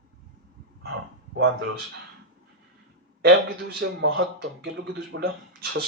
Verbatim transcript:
हाँ, वांदो छे. એમ કીધું છે મહત્તમ કેટલું કીધું છે બેટા? છસો